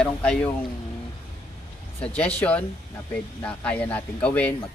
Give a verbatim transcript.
Meron kayong suggestion na, na kaya natin gawin,